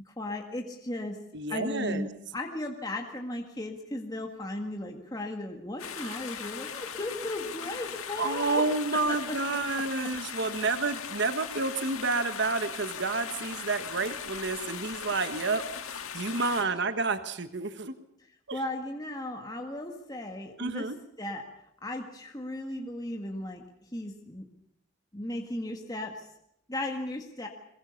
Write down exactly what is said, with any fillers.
Quiet it's just I mean, Yes. I feel bad for my kids 'cause they'll find me, like, crying, they're like, "What's the matter with you?" I'm like, "I took your breast Oh my gosh. Well, never never feel too bad about it 'cause God sees that gratefulness and he's like, "Yep, you mine, I got you." Well, you know, I will say this Mhm. that I truly believe in, like, he's m making your steps guiding your ste